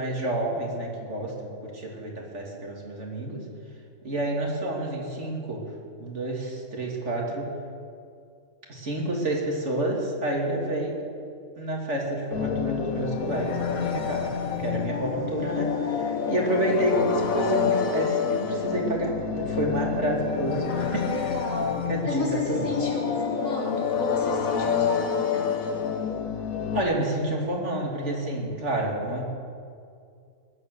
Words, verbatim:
mais jovens, né, que gostam, curtir, aproveitar a festa, que eram os meus amigos. E aí nós somos em cinco, um, dois, três, quatro, cinco, seis pessoas. Aí eu levei na festa de formatura dos meus colegas pra minha casa, que era a minha formatura, né? E aproveitei como se fosse a minha festa e não precisei pagar. Foi maravilhoso. Fica a Mas dica você se pro- sentiu formando ou você se sentiu só? Olha, eu me senti um formando, porque assim, claro, não